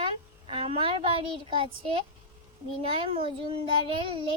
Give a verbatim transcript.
আমার বাড়ির কাছে বিনয় মজুমদারের